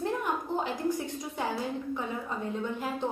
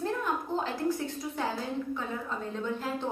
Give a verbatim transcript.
मेरा आपको I think six to seven colour available है, तो